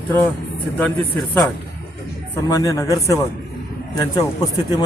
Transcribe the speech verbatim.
मित्र सिद्धांतजी शिरसाट, सन्मान्य नगरसेवक यांच्या उपस्थितीमध्ये